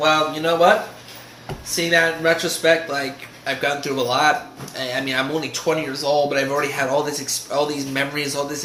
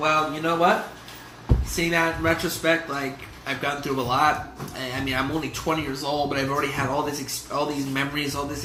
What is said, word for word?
Well, you know what? Seeing that in retrospect, like, I've gone through a lot. I mean, I'm only twenty years old, but I've already had all this, all these memories, all this